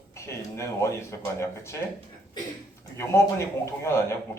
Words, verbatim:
이렇게 있는 원이 있을 거 아니야, 그치? 요 부분이 공통현 아니야? 공통